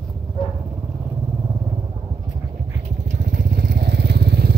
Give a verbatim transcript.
(no speech)